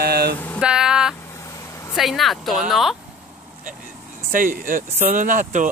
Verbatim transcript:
Da... sei nato, da... no? Sei, eh, sono nato